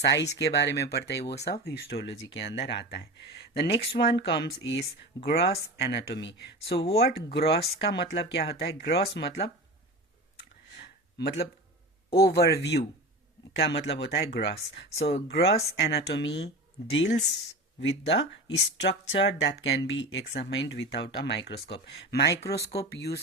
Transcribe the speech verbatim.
Size के बारे में पढ़ते हैं, वो सब हिस्टोलॉजी के अंदर आता है। The next one comes is gross anatomy. So what gross का मतलब क्या होता है? ग्रॉस मतलब मतलब ओवरव्यू का मतलब होता है gross. So gross anatomy deals with the structure that can be examined without a microscope. Microscope use